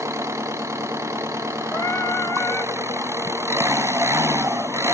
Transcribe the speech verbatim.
(no speech)